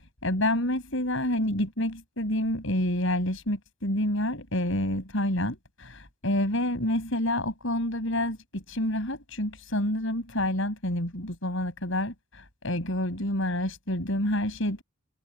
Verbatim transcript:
E, ben mesela hani gitmek istediğim, e, yerleşmek istediğim yer e, Tayland. E, ve mesela o konuda birazcık içim rahat çünkü sanırım Tayland hani bu, bu zamana kadar e, gördüğüm, araştırdığım her şey